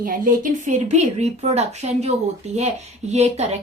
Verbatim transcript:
है, लेकिन फिर भी रिप्रोडक्शन जो होती है ये करेक्ट